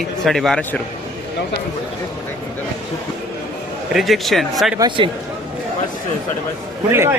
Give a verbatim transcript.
साढ़े बाराशे रुपये. रिजेक्शन साडेपाचशे कुठले